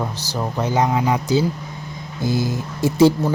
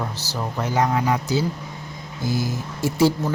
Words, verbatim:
So kailangan natin i-tip muna